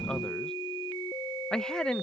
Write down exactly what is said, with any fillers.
Others. I hadn't